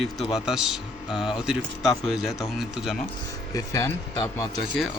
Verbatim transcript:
অতিরিক্ত বাতাস অতিরিক্ত তাপ হয়ে যায় তখন কিন্তু যেন এই ফ্যান তাপমাত্রাকে